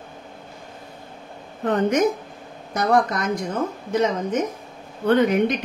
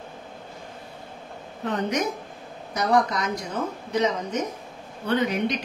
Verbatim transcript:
இப்போ வந்து தவா காஞ்சதும் இதில் வந்து ஒரு ரெண்டு